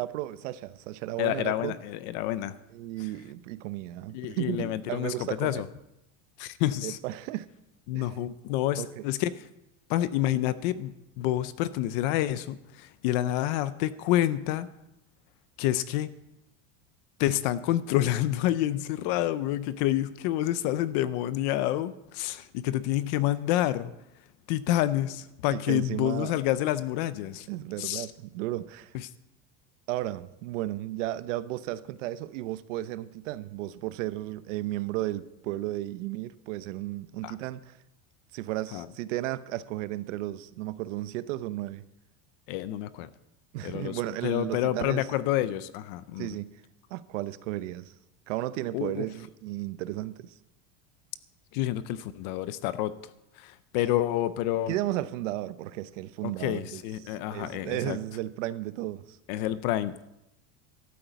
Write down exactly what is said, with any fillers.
La pro, Sasha, Sasha era Era, buena en era la buena, pro era era buena. y, y comía. Y, y le A metieron mí un me gusta escopetazo. comer. Epa. No, no, es, Ok. es que, parce, imagínate vos pertenecer a eso y de la nada darte cuenta que es que te están controlando ahí encerrado, weón, que creís que vos estás endemoniado y que te tienen que mandar titanes para Y que que vos no encima, salgas de las murallas. es verdad, duro. Uy, Ahora, bueno, ya, ya vos te das cuenta de eso y vos puedes ser un titán. Vos por ser eh, miembro del pueblo de Ymir, puedes ser un, un ah, titán. Si fueras, ajá. si te dieran a escoger entre los, no me acuerdo, un siete o son nueve. Eh, no me acuerdo, pero, los, Bueno, el- pero, los pero, pero me titanes, acuerdo de ellos. Ajá. sí, mm. sí. ¿A cuál escogerías? Cada uno tiene U- poderes Uf, interesantes. yo siento que el fundador está roto, pero, pero, Quitemos al fundador, porque es que el ok, fundador sí, es, eh, ajá, es, eh, es exacto. el prime de todos. Es el Prime.